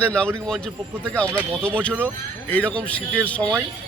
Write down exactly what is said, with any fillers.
নাগরিক মঞ্চের পক্ষ থেকে আমরা গত বছরও এইরকম শীতের সময়